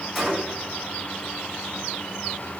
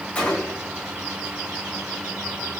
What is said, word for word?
(no speech)